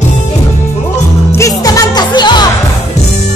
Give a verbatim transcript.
Kiss naman kasi, oh!